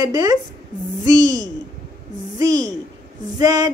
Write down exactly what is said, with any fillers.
Z is Z. Z. Z